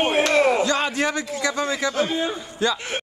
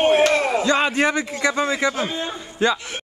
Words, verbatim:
Ja, die heb ik. Ik heb hem, ik heb hem. Ja.